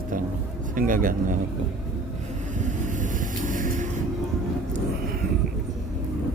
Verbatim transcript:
생각이 안 나고.